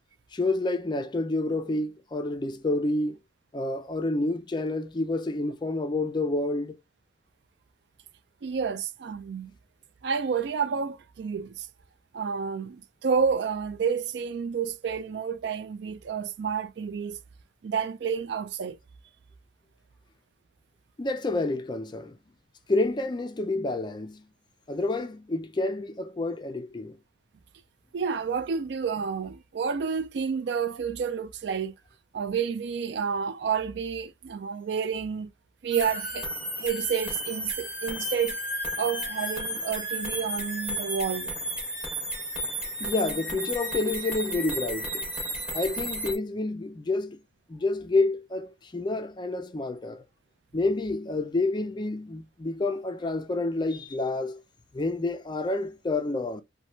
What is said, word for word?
Shows like National Geographic or the Discovery uh, or a news channel keep us informed about the world. Yes, um, I worry about kids. Um, though uh, they seem to spend more time with uh, smart T Vs than playing outside. That's a valid concern. Screen time needs to be balanced. Otherwise, it can be a quite addictive. Yeah, what you do? Uh, what do you think the future looks like? Uh, will we uh, all be uh, wearing V R he- headsets ins- instead of having a T V on the wall? Yeah, the future of television is very bright. I think T Vs will be- just just get a thinner and a smarter. Maybe uh, they will be become a transparent like glass when they aren't turned on.